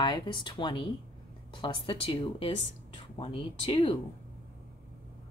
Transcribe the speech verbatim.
five is twenty, plus the two is twenty-two.